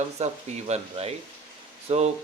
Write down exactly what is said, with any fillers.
terms of P one, right? So